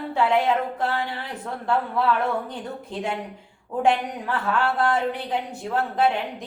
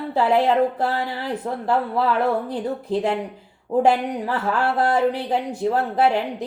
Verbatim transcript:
തലയറുക്കാനായി സ്വന്തം വാളോങ്ങി ദുഃഖിതൻ ഉടൻ മഹാകാരുണികൻ ശിവങ്കരൻ